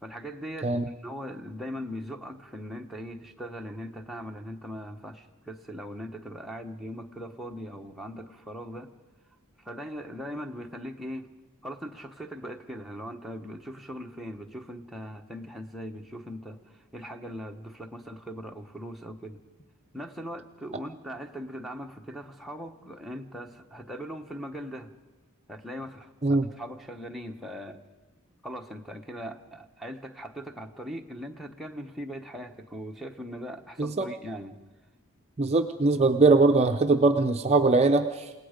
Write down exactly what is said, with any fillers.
فالحاجات ديت ان كان هو دايما بيزقك في ان انت ايه تشتغل، ان انت تعمل، ان انت ما ينفعش تكسل، او ان انت تبقى قاعد يومك كده فاضي او عندك الفراغ ده. فدايما دايما بيخليك ايه، خلاص انت شخصيتك بقت كده، اللي هو انت بتشوف الشغل فين، بتشوف انت هتنجح ازاي، بتشوف انت ايه الحاجة اللي هتضيف لك مثلا خبرة او فلوس او كده. في نفس الوقت وانت عيلتك بتدعمك في كده، في اصحابك انت س- هتقابلهم في المجال ده، هتلاقي مثلا مم. اصحابك شغالين، فخلاص انت كده عيلتك حطيتك على الطريق اللي انت هتكمل فيه بقية حياتك، وشايف ان ده احسن طريق بالظبط. يعني. بالظبط بنسبة كبيرة برضه، أنا حتة برضه إن الصحاب والعيلة